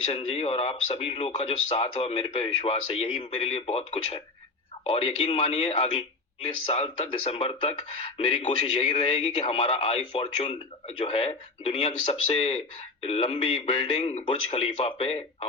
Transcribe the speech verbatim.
किशन जी और आप सभी लोग का जो साथ और मेरे पे विश्वास है, यही मेरे लिए बहुत कुछ है। और यकीन मानिए अगले साल तक, दिसंबर तक मेरी कोशिश यही रहेगी कि हमारा आई फॉर्च्यून जो है दुनिया की सबसे लंबी बिल्डिंग बुर्ज खलीफा पे